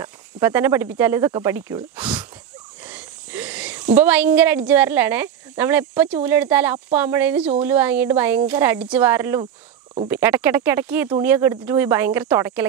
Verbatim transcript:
ഇപ്പം തന്നെ പഠിപ്പിച്ചാലേ ഇതൊക്കെ പഠിക്കുള്ളൂ. ഇപ്പോൾ ഭയങ്കര അടിച്ചു വാരലാണേ. നമ്മളെപ്പോൾ ചൂലെടുത്താലും അപ്പം നമ്മുടെ കയ്യിൽ ചൂല് വാങ്ങിയിട്ട് ഭയങ്കര അടിച്ചു വാരലും ഇടയ്ക്കിടയ്ക്ക് ഇടയ്ക്ക് തുണിയൊക്കെ എടുത്തിട്ട് പോയി ഭയങ്കര തുടയ്ക്കല